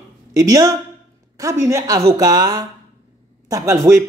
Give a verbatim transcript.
eh bien, cabinet avocat, t'as pas le voyer